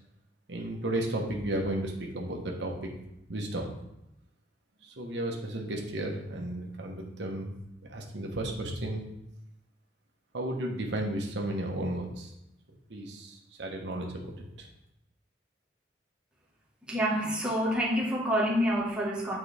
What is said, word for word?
In today's topic, we are going to speak about the topic wisdom. So we have a special guest here, and we'll connect with them asking the first question: how would you define wisdom in your own words? So please share your knowledge about it. Yeah, so thank you for calling me out for this conversation.